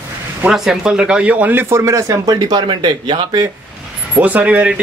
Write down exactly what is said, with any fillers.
पूरा सैंपल रखा हुआ। ये ओनली फॉर मेरा सैंपल डिपार्टमेंट है। यहाँ पे बहुत सारी वेरायटी